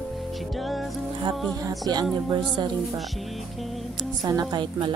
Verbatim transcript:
Happy happy anniversary pa. Sana kahit malaki